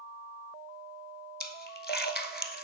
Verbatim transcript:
(no speech)